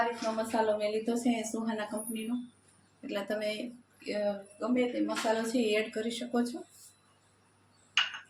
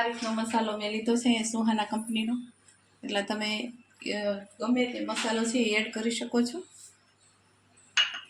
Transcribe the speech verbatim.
આ રીતનો મસાલો મેં લીધો છે સુહાના કંપનીનો, એટલે તમે ગમે તે મસાલો છે એ એડ કરી શકો છો।